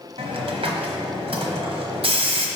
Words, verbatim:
(no speech)